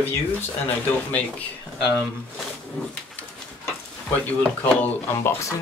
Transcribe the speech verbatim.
reviews, and I don't make um, what you would call unboxing